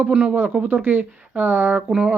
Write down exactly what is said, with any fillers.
কবুতরকে কোনো